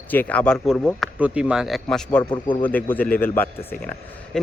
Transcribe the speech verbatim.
Check আবার করব, প্রতি মাস এক মাস পর পর করবো, দেখবো যে লেভেল বাড়তেছে কিনা।